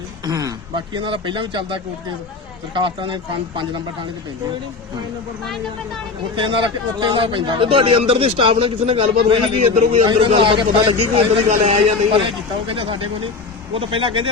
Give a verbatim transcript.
ਬਾਕੀ ਇਹਨਾਂ ਦਾ ਪਹਿਲਾਂ ਵੀ ਚੱਲਦਾ ਕੋਰਟ ਕੇਸ ਦਰਖਾਸਤਾਂ ਨੇ ਪੰਜ ਨੰਬਰ ਥਾਣੇ ਤੇ ਪੈਂਦੇ ਉੱਥੇ ਇਹਨਾਂ ਦਾ ਉੱਥੇ ਇਹਨਾਂ ਦਾ ਪੈਂਦਾ। ਤੁਹਾਡੇ ਅੰਦਰ ਦੇ ਸਟਾਫ ਨਾਲ ਕਿਸੇ ਨਾਲ ਗੱਲਬਾਤ ਹੋਈ ਕਿ ਇੱਧਰ ਕੋਈ ਅੰਦਰ ਗੱਲਬਾਤ ਪਤਾ ਲੱਗੀ ਕੋਈ ਇੱਦਾਂ ਦੀ ਗੱਲ ਹੈ ਜਾਂ ਨਹੀਂ ਕੀਤਾ? ਉਹ ਕਹਿੰਦੇ ਸਾਡੇ ਕੋਲ ਨਹੀਂ, ਉਹ ਤਾਂ ਪਹਿਲਾਂ ਕਹਿੰਦੇ